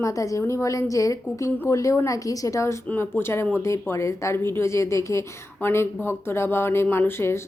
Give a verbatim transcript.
মাতাজি উনি বলেন যে কুকিং করলেও নাকি সেটাও প্রচারের মধ্যেই পড়ে। তার ভিডিও যে দেখে অনেক ভক্তরা বা অনেক মানুষের